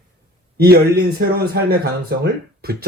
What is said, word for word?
이 열린 새로운 삶의 가능성을 붙잡